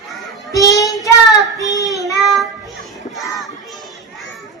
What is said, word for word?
तीन चौक तीन,